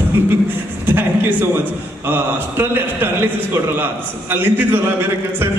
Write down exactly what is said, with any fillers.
Thank you so much. ಅಷ್ಟರಲ್ಲಿ ಅಷ್ಟು analysis ಕೊಡ್ರಲ್ಲ, ಅಲ್ಲಿ ನಿಂತಿದ್ವಲ್ಲ ಬೇರೆ ಕೆಲಸ